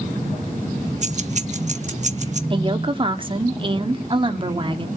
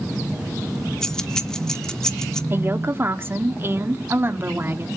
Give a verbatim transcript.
a yoke of oxen, and a lumber wagon.